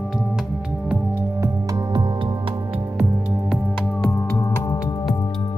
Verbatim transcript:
(no speech)